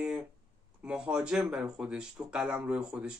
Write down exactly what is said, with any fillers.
مهاجم برای خودش تو قلمرو خودش